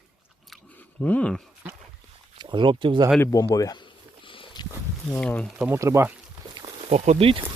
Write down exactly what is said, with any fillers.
Ммм, жовті взагалі бомбові. Тому треба походити.